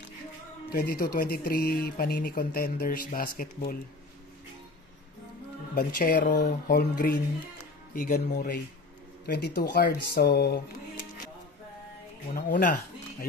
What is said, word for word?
twenty-two twenty-three Panini Contenders Basketball. Banchero, Holmgren, Keegan Murray. twenty-two cards. So, unang-una,